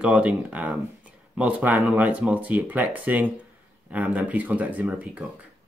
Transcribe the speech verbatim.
regarding um, multiple analytes, multiplexing, um, then please contact Zimmer Peacock.